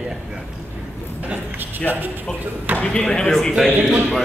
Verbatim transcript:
Yeah. Yeah. You can have a seat. Thank you.